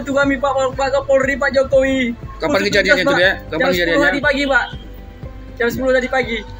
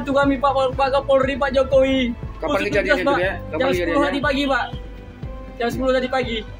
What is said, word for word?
Itu kami Pak Pak Kapolri Pak Jokowi. Kapan kejadiannya itu ya? Jam sepuluh tadi pagi Pak. Jam sepuluh tadi pagi.